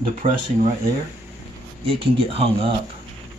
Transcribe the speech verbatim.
depressing right there, it can get hung up